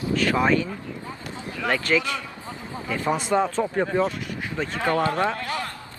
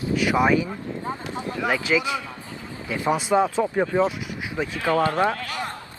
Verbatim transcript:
Şahin. Lecek. Defansta top yapıyor şu dakikalarda.